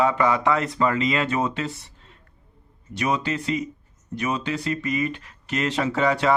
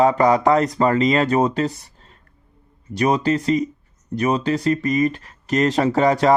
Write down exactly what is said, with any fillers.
प्रातः स्मरणीय ज्योतिष ज्योतिषी ज्योतिषी पीठ के शंकराचार्य